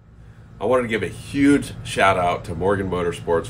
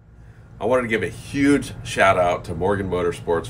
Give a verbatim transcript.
I wanted to give a huge shout out to Morgan Motorsports